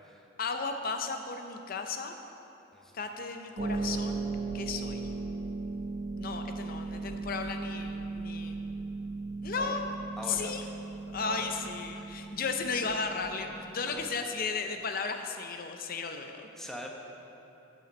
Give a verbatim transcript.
Agua pasa por mi casa, cate de mi corazón, ¿qué soy? No, este no, este por hablar ni... ni... No, ahora. Sí. Ay, sí. Yo ese no iba a agarrarle. Todo lo que sea así de, de, de palabras, cero, cero luego. ¿Sabe?